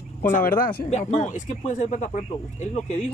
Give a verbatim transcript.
Con ¿sabe? La verdad, sí. Vea, no, no, es que puede ser verdad. Por ejemplo, él lo que dijo